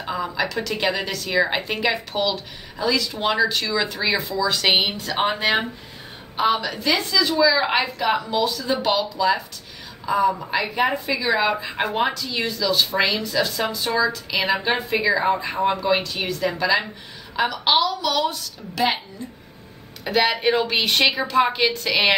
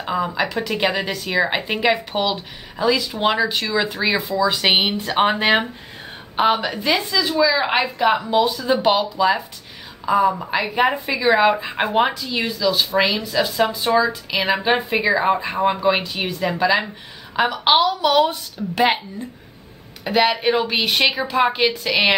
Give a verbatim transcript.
um, I put together this year. I think I've pulled at least one or two or three or four sayings on them. Um, this is where I've got most of the bulk left. Um, I got to figure out, I want to use those frames of some sort, and I'm going to figure out how I'm going to use them. But I'm, I'm almost betting that it'll be shaker pockets and